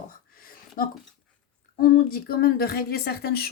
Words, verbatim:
Donc, on nous dit quand même de régler certaines choses.